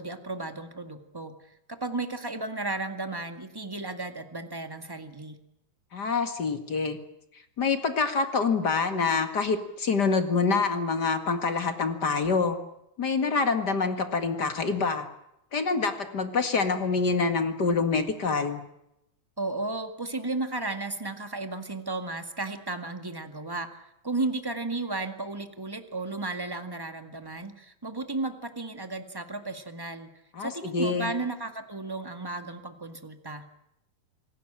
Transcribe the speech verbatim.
di aprobadong produkto. Kapag may kakaibang nararamdaman, itigil agad at bantayan ang sarili. Ah, sige. May pagkakataon ba na kahit sinunod mo na ang mga pangkalahatang payo, may nararamdaman ka pa rin kakaiba? Kailan dapat magpasya na humingi na ng tulong medikal? Oo, posible makaranas ng kakaibang sintomas kahit tama ang ginagawa. Kung hindi karaniwan, paulit-ulit o lumalala ang nararamdaman, mabuting magpatingin agad sa profesional. Ah, Sa tingin mo, sige. paano nakakatulong ang maagang pagkonsulta?